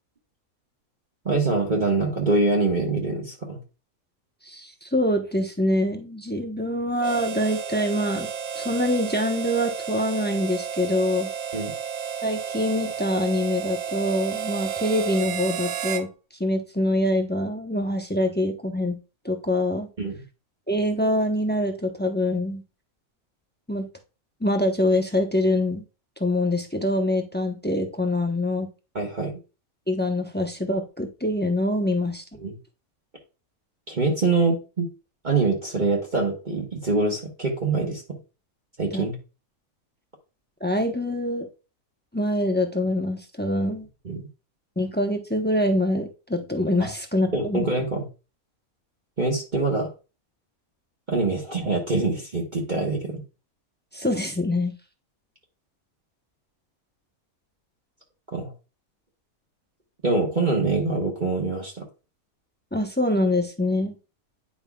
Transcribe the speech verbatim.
アイさんは普段なんかどういうアニメ見るんですか？そうですね。自分は大体まあ、そんなにジャンルは問わないんですけど、うん。最近見たアニメだと、まあテレビの方だと、鬼滅の刃の柱稽古編とか、うん。映画になると多分、またまだ上映されてると思うんですけど、名探偵コナンのはいはい。悲願のフラッシュバックっていうのを見ました。うん。鬼滅のアニメってそれやってたのってい、いつ頃ですか？結構前ですか？最だ、近？だいぶ前だと思います。多分、うん。にかげつぐらい前だと思いまあ、す。少なくとこんくも。らいか。鬼滅ってまだアニメってやってるんですよって言ったらあれだけど。そうですね。か。でも、コナンの映画は僕も見ました。あ、そうなんですね。